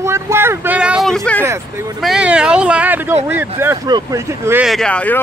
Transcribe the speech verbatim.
wouldn't work, man. I don't understand. Man, I was like, I had to go readjust real quick, kick the leg out, you know?